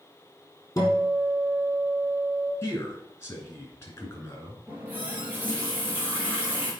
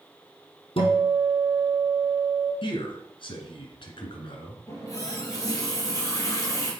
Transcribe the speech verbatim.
"Here," said he to Cucumetto.